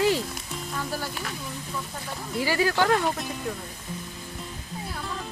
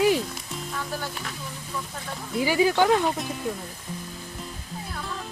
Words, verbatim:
ଧୀରେ ଧୀରେ କରିବେ ମୋ ପଛେ ଥିବ